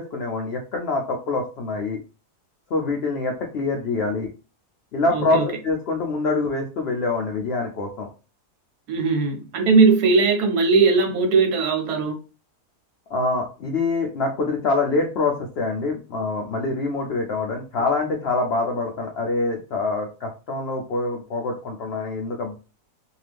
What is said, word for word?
చేసుకునేవాడిని, ఎక్కడ నా తప్పులు వస్తున్నాయి, సో వీటిని ఎట్ట క్లియర్ చేయాలి, ఇలా ప్రాసెస్ చేసుకుంటూ ముందడుగు వేస్తూ వెళ్ళేవాడిని విజయాని కోసం. అంటే మీరు ఫెయిల్ అయ్యాక మళ్ళీ ఎలా మోటివేట్ అవుతారు? ఇది నాకు కొద్దిగా చాలా లేట్ ప్రాసెస్సే అండి. మళ్ళీ రీమోటివేట్ అవ్వడానికి చాలా అంటే చాలా బాధపడతాను. అరే! చ కష్టంలో పో పోగొట్టుకుంటున్నాను ఎందుకు